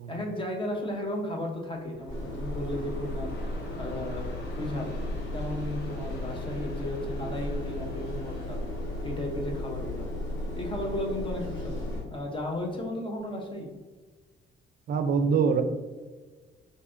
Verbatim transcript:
একেক জায়গার আসলে একেক রকম খাবার তো থাকেই। যেমন তুমি বললে যে খুলনার আ পিঠা, তেমন তোমার রাজশাহীর যে হচ্ছে কালাই রুটি, রংপুরের ভর্তা, এই টাইপের যে খাবারগুলো, এই খাবারগুলো কিন্তু অনেক সুস্বাদু। আ যাওয়া হয়েছে বন্ধু কখনো রাজশাহী? না বন্ধু,